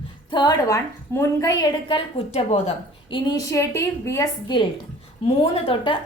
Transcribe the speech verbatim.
Third one മുൻകൈ എടുക്കൽ കുറ്റബോധം, ഇനീഷ്യേറ്റീവ് വിയസ് ഗിൽട്ട്. മൂന്ന് തൊട്ട്